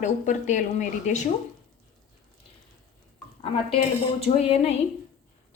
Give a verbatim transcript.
ઉપર તેલ ઉમેરી દેશું. આમાં તેલ બહુ જોઈએ નહીં,